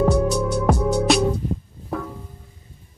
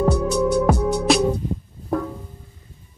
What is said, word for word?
(no speech)